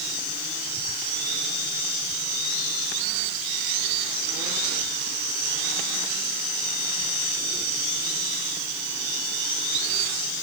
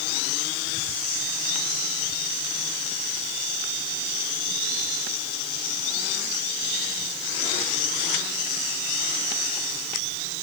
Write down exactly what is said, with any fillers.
(no speech)